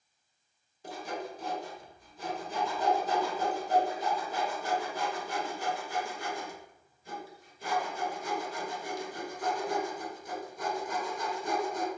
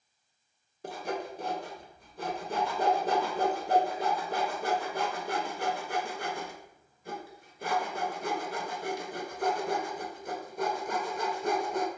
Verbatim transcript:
(no speech)